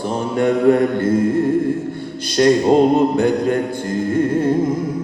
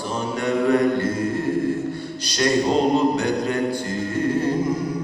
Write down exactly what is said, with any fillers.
Hasan evveli Şeyhoğlu Bedrettin